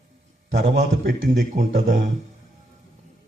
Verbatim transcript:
తర్వాత పెట్టింది ఎక్కువ ఉంటుందా?